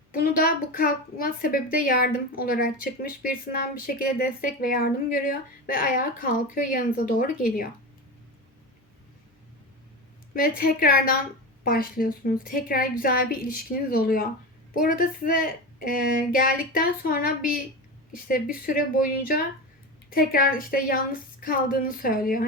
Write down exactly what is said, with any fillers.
Bunu da bu kalkma sebebi de yardım olarak çıkmış. Birisinden bir şekilde destek ve yardım görüyor ve ayağa kalkıyor, yanınıza doğru geliyor. Ve tekrardan başlıyorsunuz. Tekrar güzel bir ilişkiniz oluyor. Bu arada size e, geldikten sonra bir işte bir süre boyunca tekrar işte yalnız kaldığını söylüyor.